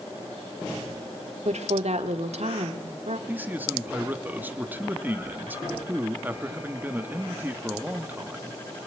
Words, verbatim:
But for that little time... While Theseus and Pirithous were two Athenians who, after having been at enmity for a long time,